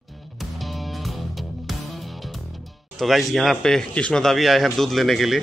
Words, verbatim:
तो गाइस यहाँ पे किस्मत अभी आए हैं दूध लेने के लिए।